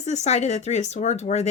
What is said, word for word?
the side of the Three of Swords where they